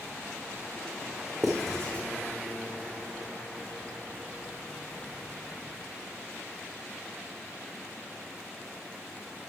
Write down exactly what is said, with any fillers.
(no speech)